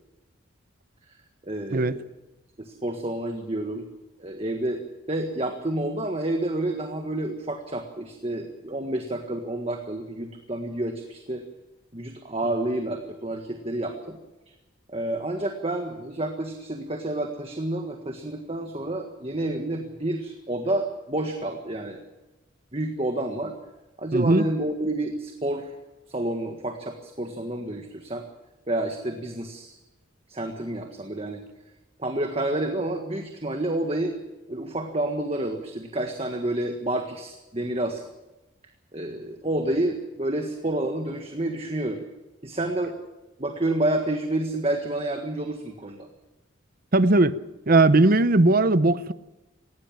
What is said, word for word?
Eee, Evet. işte, spor salonuna gidiyorum. Eee, evde de yaptığım oldu ama evde, öyle, daha, böyle, ufak çaplı, işte, on beş dakikalık, on dakikalık YouTube'dan video açıp, işte, vücut ağırlığıyla yapılan hareketleri yaptım. Eee, ancak ben yaklaşık, işte, birkaç ay evvel taşındım ve taşındıktan sonra yeni evimde bir oda boş kaldı. Yani büyük bir odam var. Hı Acaba hı. dedim bu odayı bir spor salonuna, ufak çaplı spor salonuna mı dönüştürsem veya, işte, business center mı yapsam? Böyle, hani, tam böyle karar veremedim ama büyük ihtimalle o odayı böyle ufak dumbbell'lar alıp, işte, birkaç tane böyle barfiks demiri asıp, eee, o odayı böyle spor alanına dönüştürmeyi düşünüyorum. Ki sen de bakıyorum bayağı tecrübelisin. Belki bana yardımcı olursun bu konuda. Tabii, tabii. Ya, benim evimde bu arada boks